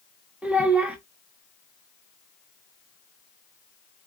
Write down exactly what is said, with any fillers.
Lala.